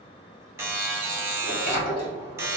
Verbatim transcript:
(no speech)